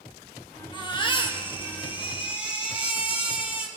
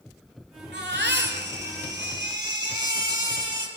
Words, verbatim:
(no speech)